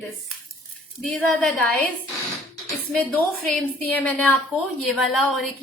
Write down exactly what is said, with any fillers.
This these are the guys. इसमें दो frames दिए मैंने आपको, ये वाला और एक